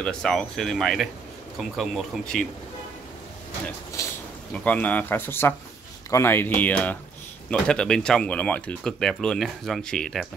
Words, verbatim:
là sáu series máy đây không không một không chín. Một con khá xuất sắc. Con này thì uh, nội thất ở bên trong của nó mọi thứ cực đẹp luôn nhé, gioăng chỉ đẹp